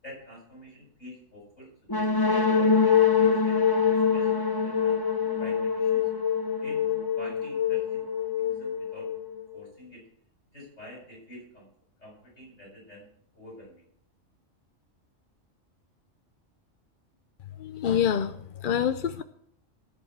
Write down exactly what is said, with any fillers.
That transformation feels hopeful, suggesting that government understands the space with the right conditions. They do quietly encourages optimism without forcing it. This is why they feel comf- comforting rather than overwhelming. Yeah, I also